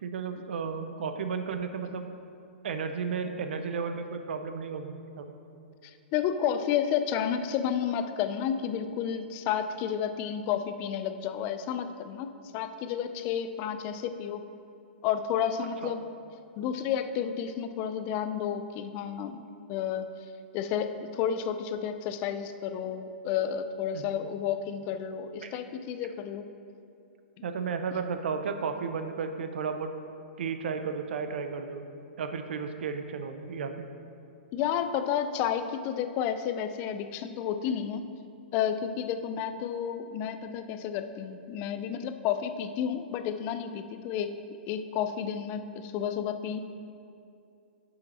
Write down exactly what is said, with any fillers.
ठीक है, मतलब कॉफी बंद करने से मतलब एनर्जी में एनर्जी लेवल में कोई प्रॉब्लम नहीं होगी मतलब? देखो, कॉफी ऐसे अचानक से बंद मत करना कि बिल्कुल सात की जगह तीन कॉफी पीने लग जाओ, ऐसा मत करना। सात की जगह छः पांच ऐसे पियो। और थोड़ा सा अच्छा। मतलब दूसरी एक्टिविटीज में थोड़ा सा ध्यान दो कि हाँ, अ, जैसे थोड़ी छोटी छोटी एक्सरसाइजेस करो, अ, थोड़ा सा हम्म। वॉकिंग कर लो, इस टाइप की चीजें कर लो। या तो मैं ऐसा कर सकता हूँ क्या, कॉफी बंद करके थोड़ा बहुत टी ट्राई कर दूँ, चाय ट्राई कर दूँ, या फिर फिर उसकी एडिक्शन होगी या फिर? यार पता, चाय की तो देखो ऐसे वैसे एडिक्शन तो होती नहीं है। अ, क्योंकि देखो मैं तो मैं पता कैसे करती हूँ, मैं भी मतलब कॉफी पीती हूँ बट इतना नहीं पीती, तो एक एक कॉफी दिन में सुबह सुबह पी।